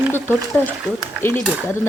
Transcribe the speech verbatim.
ಒಂದು ತೊಟ್ಟಷ್ಟು ಇಳಿಬೇಕು. ಅದು